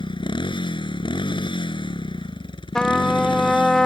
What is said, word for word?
(no speech)